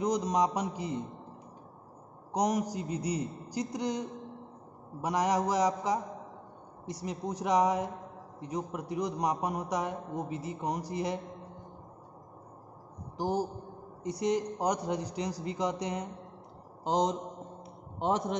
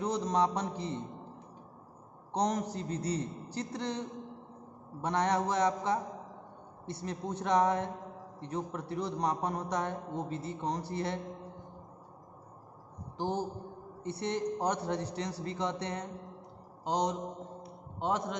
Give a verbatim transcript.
विरोध मापन की कौन सी विधि? चित्र बनाया हुआ है आपका, इसमें पूछ रहा है कि जो प्रतिरोध मापन होता है वो विधि कौन सी है। तो इसे अर्थ रेजिस्टेंस भी कहते हैं और अर्थ